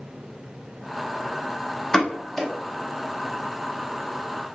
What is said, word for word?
(no speech)